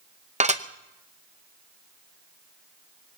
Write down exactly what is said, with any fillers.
(no speech)